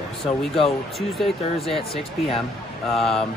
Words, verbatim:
So we go Tuesday, Thursday at six p m Um,